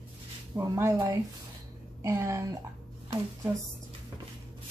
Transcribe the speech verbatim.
well, my life, and I just